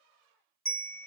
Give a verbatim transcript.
(no speech)